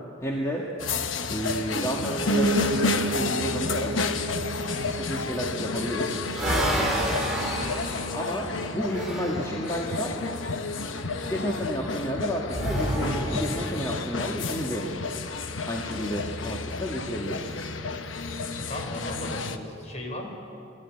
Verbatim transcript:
hem de e, dans şeyler yapabiliyoruz. Ama bu uyuşma dışındaysa geçen sene yaptığım yerde rahatlıkla geçen sene yaptığım yerde şimdi de aynı şekilde rahatlıkla geçirebiliyoruz. Şey var mı?